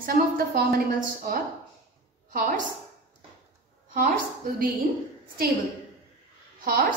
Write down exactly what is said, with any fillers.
Some of the farm animals are horse. Horse will be in stable. Horse